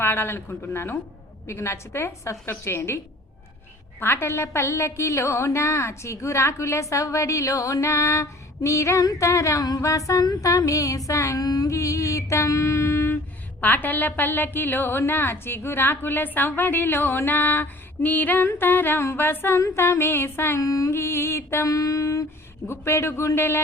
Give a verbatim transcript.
పాడాలనుకుంటున్నాను. మీకు నచ్చితే సబ్స్క్రైబ్ చేయండి. పాటల పల్లకిలోన చిగురాకుల సవ్వడిలోన నిరంతరం వసంతమే సంగీతం. పాటల పల్లకిలోన చిగురాకుల సవ్వడిలోన నిరంతరం వసంతమే సంగీతం. గుప్పెడు గుండెల